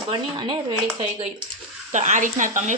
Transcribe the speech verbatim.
બની અને રેડી થઈ ગયું. તો આ રીતના તમે